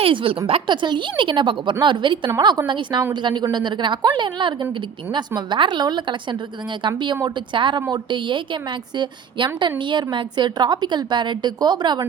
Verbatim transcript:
Guys welcome back to channel. இன்னைக்கு என்ன பார்க்க போறோம்னா ஒரு வெறித்தனமான அக்கௌண்ட் தாங்க நான் உங்களுக்கு கண்டி கொண்டு வந்திருக்கேன். அக்கௌண்ட்ல என்ன இருக்குன்னு கேட்டிங்கன்னா சும்மா வேற லெவலில் கலெக்ஷன் இருக்குதுங்க. கம்பி அமௌண்ட், சேர் amount, AK maths, M ten near maths, tropical farad, cobra